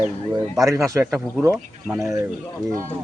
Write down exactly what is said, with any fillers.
বাড়ির পাশে একটা পুকুরও মানে